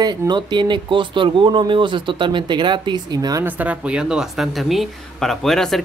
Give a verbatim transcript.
No tiene costo alguno, amigos, es totalmente gratis y me van a estar apoyando bastante a mí para poder hacer